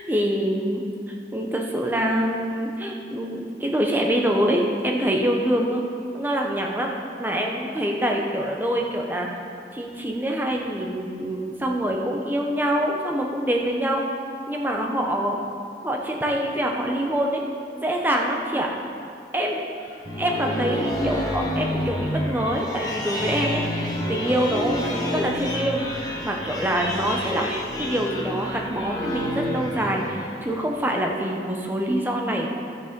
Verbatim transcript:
Thì, ừm, thật sự là, ừm, cái tuổi trẻ bây giờ ấy, em thấy yêu đương nó nó lằng nhằng lắm, mà em cũng thấy đầy, kiểu là, đôi, kiểu là, chín chín với hai nghìn, ừm, xong rồi cũng yêu nhau, xong rồi cũng đến với nhau, nhưng mà họ họ chia tay với cả họ ly hôn ấy, dễ dàng lắm chị ạ. Em em cảm thấy, kiểu, họ em, kiểu, bị bất ngờ ấy, tại vì đối với em ấy, tình yêu nó rất là thiêng liêng, và, kiểu là, nó sẽ là cái điều gì đó gắn bó với mình rất lâu dài, chứ không phải là vì một số lý do này